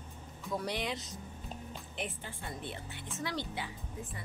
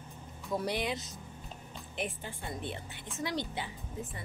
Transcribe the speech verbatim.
comer esta sandía. Es una mitad de sandía.